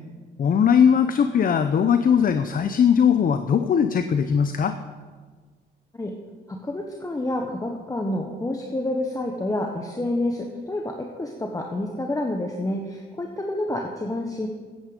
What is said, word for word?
オンラインワークショップや動画教材の最新情報はどこでチェックできますか？はい、博物館や科学館の公式ウェブサイトや エスエヌエス、例えば X とか Instagram ですね。こういったものが一番し